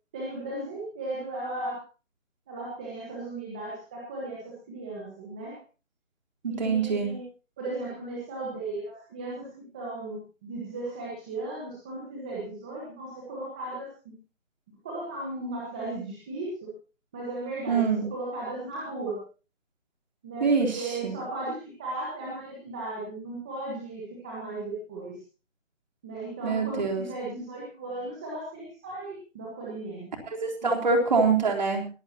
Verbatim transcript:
tem o Brasil inteiro, ela, ela tem essas unidades para acolher essas crianças, né? Entendi. E, por exemplo, nesse aldeia, as crianças que estão de dezessete anos, quando fizer dezoito, vão ser colocadas, vou colocar uma frase difícil, mas é verdade, hum. são colocadas na rua. Né? Porque só pode ficar até a maioridade, não pode ficar mais depois. Né? Então, Meu quando Deus. tiver dezoito anos, elas têm que sair do acolhimento. Elas estão por conta, né?